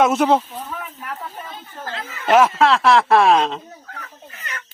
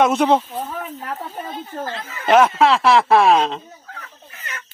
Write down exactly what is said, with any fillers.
కూర్చోపో